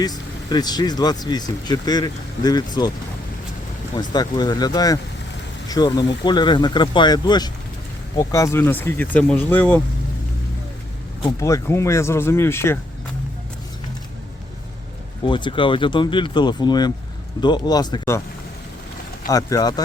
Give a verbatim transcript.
тридцять шість двадцять вісім, чотири дев'ятсот. Ось так виглядає. В чорному кольорі. Накрапає дощ. Показую, наскільки це можливо. Комплект гуми, я зрозумів ще. О, цікавить автомобіль, телефонуємо до власника. А п'ять.